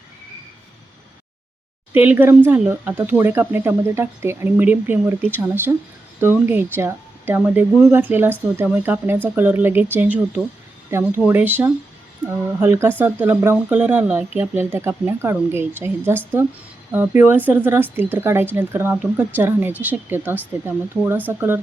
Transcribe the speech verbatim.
तेल गरम झालं, आता थोडे कापणे त्यामध्ये टाकते आणि मिडियम फ्लेमवरती छान अशा तळून घ्यायच्या. त्यामध्ये गूळ घातलेला असतो त्यामुळे कापण्याचा कलर लगेच चेंज होतो. त्यामुळे थोड्याशा हलकासा त्याला ब्राऊन कलर आला की आपल्याला त्या कापण्या काढून घ्यायच्या आहेत. जास्त पिवळसर जर असतील तर काढायचे नाहीत, कारण आतून कच्च्या राहण्याची शक्यता असते. त्यामुळे थोडासा कलर